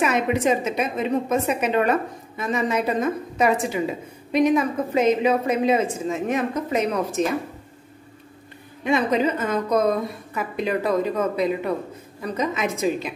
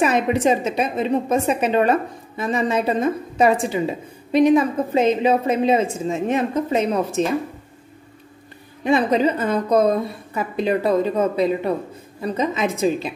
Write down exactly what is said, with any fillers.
ചായപ്പൊടി ചേർത്തിട്ട് ഒരു മുപ്പത് സെക്കൻഡോളം നന്നായിട്ടൊന്ന് തിളച്ചിട്ടുണ്ട്. പിന്നെ നമുക്ക് ഫ്ലെയിം ലോ ഫ്ലെയിമിലാണ് വെച്ചിരുന്നത്. ഇനി നമുക്ക് ഫ്ലെയിം ഓഫ് ചെയ്യാം. ഇനി നമുക്കൊരു കപ്പിലോട്ടോ ഒരു കോപ്പയിലോട്ടോ നമുക്ക് അരിച്ചൊഴിക്കാം.